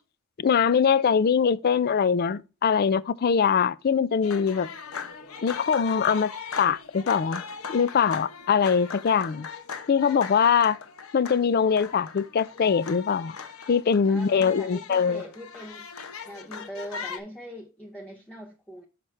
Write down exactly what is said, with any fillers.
น้าไม่แน่ใจวิ่งไอ้เส้นอะไรนะอะไรนะพัทยาที่มันจะมีแบบนิคมอมตะหรือเปล่าวะหรือเปล่าอะอะไรสักอย่างที่เขาบอกว่ามันจะมีโรงเรียนสาธิตเกษตรหรือเปล่าอะที่เป็นแนวอิสาธิตเกนเตอร์ษตรที่เป็นแนวอินเตอร์แต่ไม่ใช่ international school